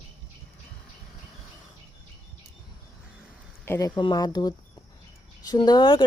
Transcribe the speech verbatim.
এ দেখো মা দুধ সুন্দর